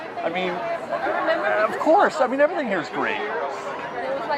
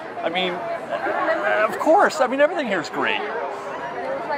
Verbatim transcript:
I mean, of course. I mean, everything here is great.